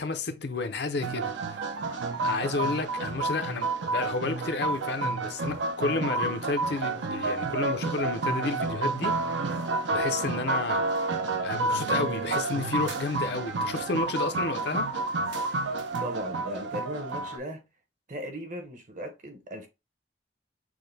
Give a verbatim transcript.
خمس ست جوان حاجه زي كده. عايز اقول لك الماتش ده انا بقى هو بقاله كتير قوي فعلا، بس انا كل ما الريمونتادا دي يعني كل ما بشوف الريمونتادا دي الفيديوهات دي بحس ان انا مبسوط قوي، بحس ان في روح جامده قوي. انت شفت الماتش ده اصلا وقتها؟ طبعا ده تقريبا الماتش ده تقريبا مش متأكد